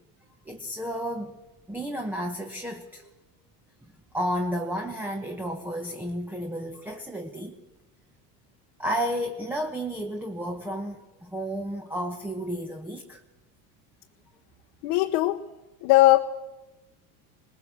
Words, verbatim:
It's uh, been a massive shift. On the one hand, it offers incredible flexibility. I love being able to work from home a few days a week. Me too. The